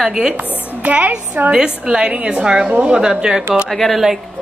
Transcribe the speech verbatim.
nuggets. That's so this lighting is horrible. Hold up, Jericho. I gotta like